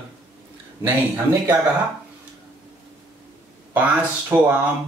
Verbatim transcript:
नहीं, हमने क्या कहा, पांच ठो आम